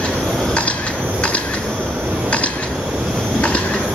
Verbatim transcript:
(no speech)